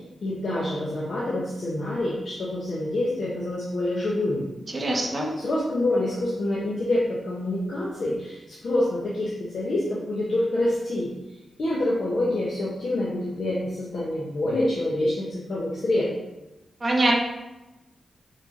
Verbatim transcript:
и даже разрабатывать сценарий, чтобы взаимодействие оказалось более живым. Интересно. С ростом роли искусственного интеллекта в коммуникации спрос на таких специалистов будет только расти, и антропология все активно будет влиять на создание более человечных цифровых сред. Понятно.